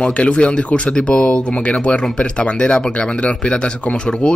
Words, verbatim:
Como que Luffy da un discurso tipo como que no puede romper esta bandera porque la bandera de los piratas es como su orgullo.